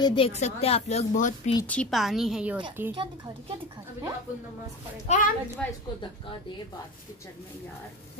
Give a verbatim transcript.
ये देख सकते हैं आप लोग, बहुत पीछी पानी है ये होती है। क्या दिखा रही क्या दिखा रही है? इसको धक्का दे बात किचन में यार।